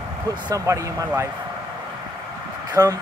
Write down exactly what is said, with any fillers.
put somebody in my life to come